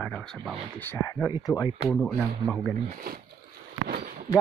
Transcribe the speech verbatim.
araw sa bawat isa. No, ito ay puno ng mahogani.